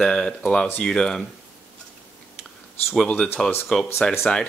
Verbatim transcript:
that allows you to swivel the telescope side to side.